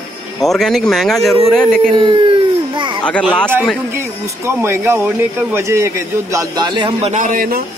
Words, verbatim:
organic महंगा जरूर है, लेकिन अगर लास्ट में, क्योंकि उसको महंगा होने की वजह एक है, जो दालें हम बना रहे हैं ना